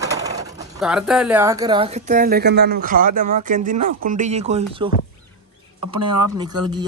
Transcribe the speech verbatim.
करता लिया के रखते लेकिन तुहानू विखा देवां कहंदी ना कुंडी जी कोई चो अपने आप निकल गई।